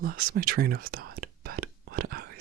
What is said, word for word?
lost my train of thought, but what I was